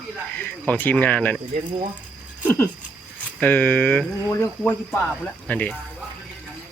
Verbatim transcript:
ของทีมงานนั่นเลี้ยงงัวเอองัวเลี้ยงควายที่ป่าไปแล้วนั่นดิ